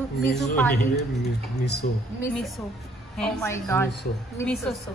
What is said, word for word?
Meesho Meesho Meesho Meesho Oh my god. Miso. Miso.